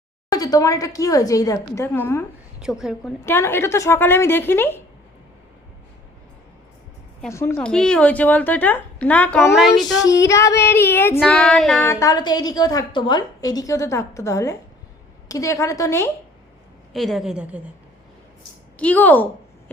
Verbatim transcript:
তোমার এটা কি হয়েছে? এই দেখ দেখ মাম্মা, চোখের কোণে। কেন? এটা তো সকালে আমি দেখিনি। এখন কি হয়েছে বল তো? এটা না কামড়ায়নি তো, শিরা বেরিয়েছে। না না, তাহলে তো এইদিকেও থাকতো, বল এইদিকেও তো থাকতো তাহলে, কিন্তু এখানে তো নেই। এই দেখ এই দেখ এই দেখ, কি গো